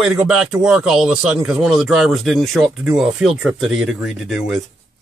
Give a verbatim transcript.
to go back to work all of a sudden because one of the drivers didn't show up to do a field trip that he had agreed to do with.